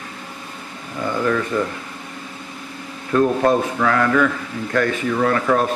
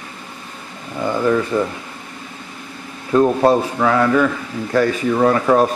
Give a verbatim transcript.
Uh, there's a tool post grinder in case you run across